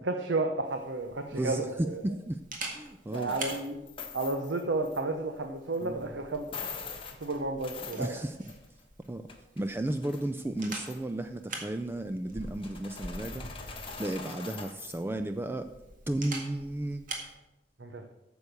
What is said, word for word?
خدت شو وقت حرفيا خدت شو على على الزيطة والحماس اللي حمسونا في آخر خمس سوبر مان بايك اه ما لحقناش برضه نفوق من الصدمة اللي احنا تخيلنا ان دين امبروز مثلا راجع تلاقي بعدها في ثواني بقى تن